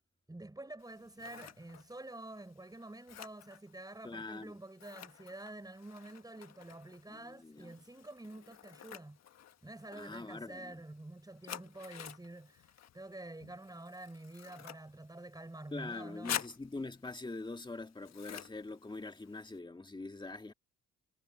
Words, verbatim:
Después lo podés hacer eh, solo en cualquier momento, o sea, si te agarra, por ejemplo, un Claro. poquito de ansiedad en algún momento, listo, lo aplicás y en cinco minutos te ayuda. No es algo que Ah, tenés que bárbaro. hacer mucho tiempo y decir, tengo que dedicar una hora de mi vida para tratar de calmarme. No, Claro, no. necesito un espacio de dos horas para poder hacerlo, como ir al gimnasio, digamos, y dices, ah, ya.